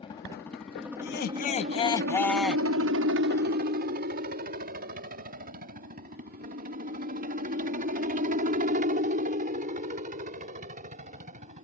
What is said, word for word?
(no speech)